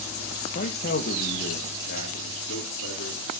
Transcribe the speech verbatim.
White tails are weird. Yeah, silk feathers.